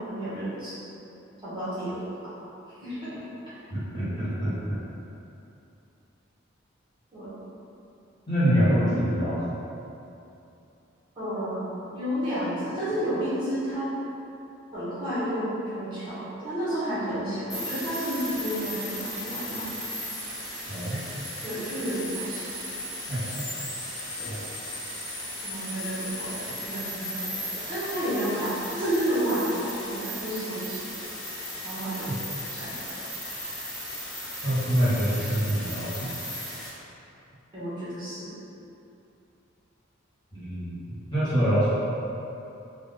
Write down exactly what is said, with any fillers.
很有人找不到自己的文化。对，那你要不要自己调查？呃，有两只，但是有一只它很快就就翘了，它那时候还很小，我觉得它是不是直接被人抓起来，然后哦，对，就有点可惜。对，然后觉得如果我觉得很可惜，但是它也没有办法，甚至没有办法逃出来，就是休息，然后就下来了。要出来的是身体比较好。对，我觉得是。嗯，那车有要钱吗？